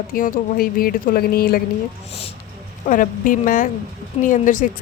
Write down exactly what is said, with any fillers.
आती हूँ तो वही भीड़ तो लगनी ही लगनी है। और अब भी मैं इतनी अंदर से